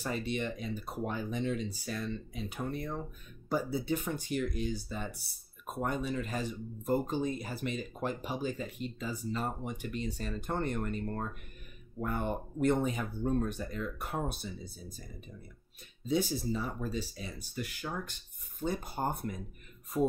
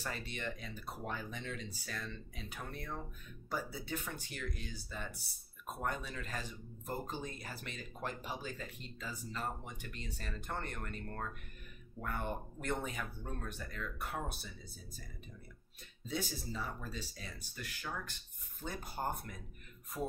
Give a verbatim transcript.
idea and the Kawhi Leonard in San Antonio, but the difference here is that Kawhi Leonard has vocally has made it quite public that he does not want to be in San Antonio anymore, while we only have rumors that Erik Karlsson is in San Antonio. This is not where this ends. The Sharks flip Hoffman for